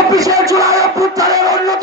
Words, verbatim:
বিশের জুলাই অভ্যুত্থানের অন্যতম